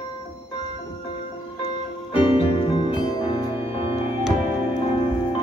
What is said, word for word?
(no speech)